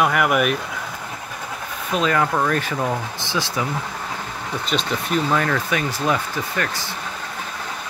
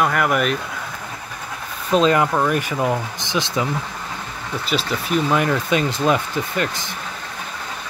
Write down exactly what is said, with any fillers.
now have a fully operational system with just a few minor things left to fix.